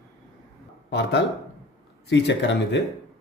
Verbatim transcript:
பார்த்தால் ஸ்ரீசக்கரம் இது.